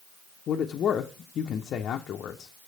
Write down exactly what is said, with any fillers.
What it's worth, you can say afterwards.